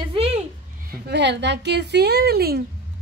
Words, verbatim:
Sí, ¿verdad que sí, Evelyn?